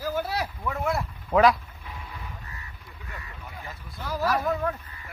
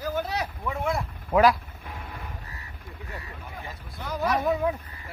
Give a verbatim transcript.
ओढा